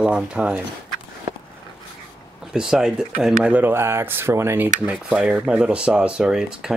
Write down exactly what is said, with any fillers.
a long time. Beside, and my little axe for when I need to make fire. My little saw, sorry, it's kind